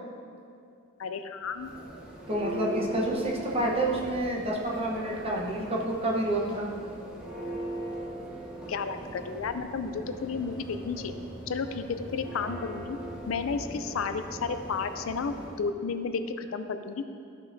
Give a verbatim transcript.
अरे हाँ, तो मतलब इसका जो सिक्स्थ पार्ट है उसमें दस पंद्रह मिनट का अनिल कपूर का भी रोल था। क्या बात कर रही हो यार, मतलब मुझे तो फिर ये मूवी देखनी चाहिए। चलो ठीक है, तो फिर एक काम करूँगी मैं ना, इसके सारे के सारे पार्ट्स है ना दो तीन दिन में देख के खत्म कर दूंगी।